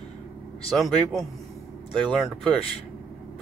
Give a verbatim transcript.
Some people, they learn to push.